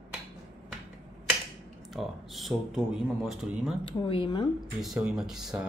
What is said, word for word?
Ó, soltou o ímã, mostra o ímã. O ímã. Esse é o ímã que sai.